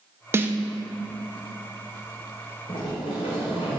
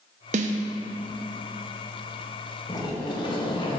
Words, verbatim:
(no speech)